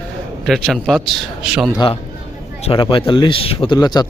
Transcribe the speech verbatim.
date পাঁচ সন্ধ্যা ছয়টা পঁয়তাল্লিশ ফতুল্লা চাঁদপুর